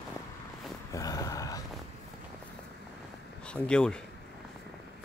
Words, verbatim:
야, 한겨울